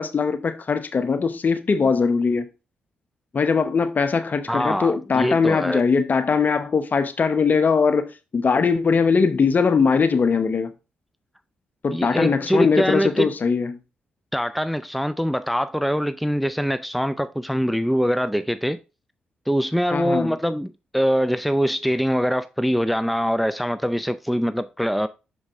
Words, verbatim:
दस लाख रुपए खर्च कर रहे हैं तो सेफ्टी बहुत जरूरी है। भाई जब आप अपना पैसा खर्च कर रहे हैं तो हाँ ये टाटा में तो आप है। जाइए, टाटा में आपको फाइव स्टार मिलेगा और गाड़ी बढ़िया मिलेगी, डीजल और माइलेज बढ़िया मिलेगा। तो ये टाटा नेक्सॉन एक्चुअली मेरी क्या है तरफ ना से कि तो सही है। टाटा नेक्सॉन तुम बता तो रहे हो, लेकिन जैसे नेक्सॉन का कुछ हम रिव्यू वगैरह देखे थे, तो उसमें यार हाँ वो हाँ। मतलब अ, जैसे वो स्टीयरिंग वगैरह फ्री हो जाना और ऐसा, मतलब इसे कोई मतलब